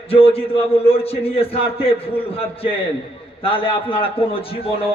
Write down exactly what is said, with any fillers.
যে অজিত বাবু লড়ছে নিজের স্বার্থে, ভুল ভাবছেন। তাহলে আপনারা কোনো জীবনও